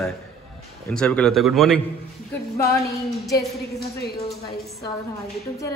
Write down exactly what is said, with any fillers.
इन सभी को लगता है गुड मॉर्निंग गुड मॉर्निंग जय श्री कृष्ण। स्वागत है हमारे यूट्यूब चैनल